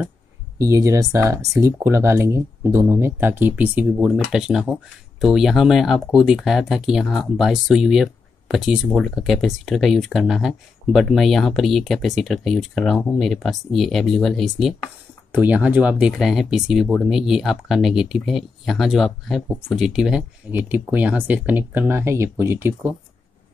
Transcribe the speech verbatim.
ये जरा सा स्लिप को लगा लेंगे दोनों में ताकि पीसीबी बोर्ड में टच ना हो। तो यहाँ मैं आपको दिखाया था कि यहाँ बाईस सौ यूएफ पच्चीस वोल्ट का कैपेसिटर का यूज करना है, बट मैं यहाँ पर ये कैपेसिटर का यूज कर रहा हूँ, मेरे पास ये अवेलेबल है इसलिए। तो यहाँ जो आप देख रहे हैं पीसीबी बोर्ड में ये आपका नेगेटिव है, यहाँ जो आपका है वो पॉजिटिव है। नेगेटिव को यहाँ से कनेक्ट करना है, ये पॉजिटिव को,